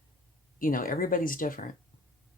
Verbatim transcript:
You know, everybody's different.